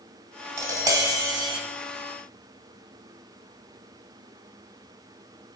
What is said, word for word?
(no speech)